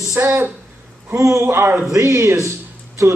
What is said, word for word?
said, who are these